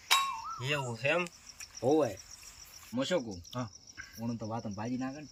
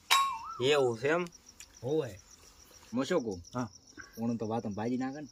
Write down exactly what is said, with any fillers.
એવું છે એમ? હોવે. હું શું કહું? હા, ઓણ તો વાત ભાજી નાખે ને